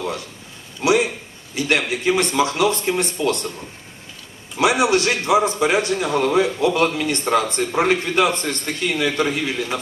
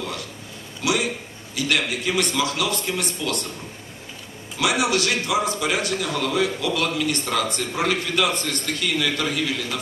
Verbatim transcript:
Ми йдемо якимись махновськими способами. У мене лежить два розпорядження голови обладміністрації про ліквідацію стихійної торгівлі на